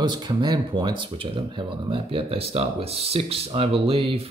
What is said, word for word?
Those command points, which I don't have on the map yet, they start with six, I believe,